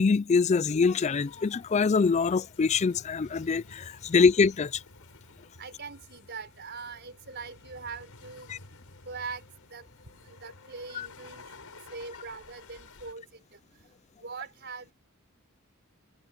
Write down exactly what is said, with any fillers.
Heal is a real challenge. It requires a lot of patience and a de- delicate touch. I can see that. Uh, it's like you have to coax the, the clay into shape rather than force it. What have